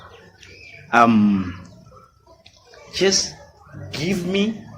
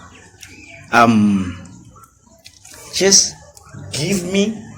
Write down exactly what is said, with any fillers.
um just give me